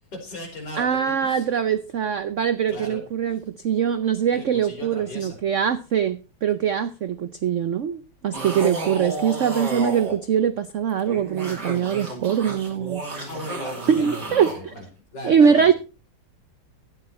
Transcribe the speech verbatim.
O sea que nada, Ah, terrible. atravesar. Vale, pero ¿qué le Claro, ocurre al cuchillo? No sería el qué le cuchillo ocurre, sino atraviesa. qué hace. Pero qué hace el cuchillo, ¿no? Más que qué le ocurre. Es que yo estaba pensando que el cuchillo le pasaba algo, como que cambiaba de forma. o- Y me rayé.